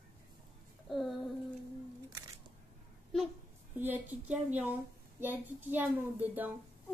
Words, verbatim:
Euh... Non, il y a du diamant. Il y a du diamant dedans.